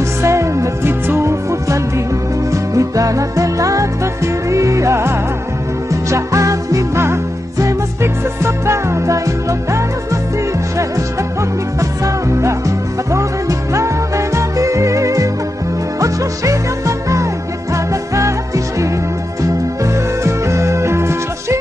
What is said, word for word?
סמת מיצוף וטללים, מדלת אלת וחירייה. שעה תמימה, זה מספיק, זה סבבה, אם לא די אז נסיק שש דקות מכפר סבא, בטוב ונפלא ונדיב, עוד שלושים יום בנגב, הדקה התשעים.